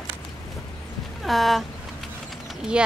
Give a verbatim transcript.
Uh, yes.